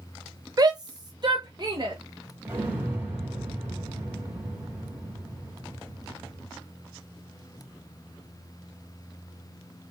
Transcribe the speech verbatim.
Mister Peanut!